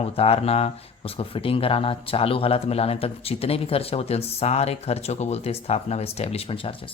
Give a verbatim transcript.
उतारना, उसको फिटिंग कराना, चालू हालत में लाने तक जितने भी खर्चे होते हैं सारे खर्चों को बोलते हैं स्थापना व एस्टेब्लिशमेंट चार्जेस।